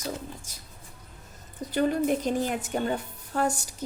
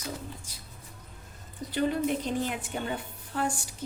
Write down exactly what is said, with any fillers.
মাছ। তো চলুন দেখে নিই আজকে আমরা ফার্স্ট